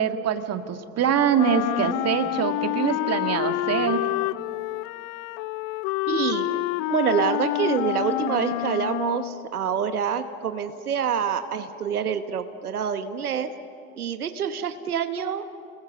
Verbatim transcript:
cuáles son tus planes, qué has hecho, qué tienes planeado hacer. Y bueno, la verdad que desde la última vez que hablamos, ahora comencé a, a estudiar el traductorado de inglés y de hecho ya este año